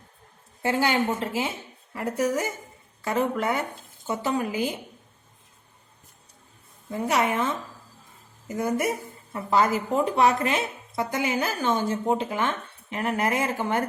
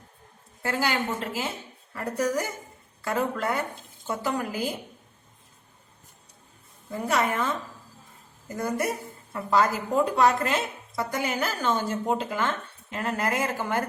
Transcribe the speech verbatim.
பெருங்காயம் போட்டிருக்கேன். அடுத்தது கருவேப்பிலை, கொத்தமல்லி, வெங்காயம். இது வந்து பாதி போட்டு பார்க்குறேன், பத்தலைன்னா இன்னும் கொஞ்சம் போட்டுக்கலாம். ஏன்னா நிறைய இருக்க மாதிரி